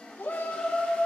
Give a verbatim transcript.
(no speech)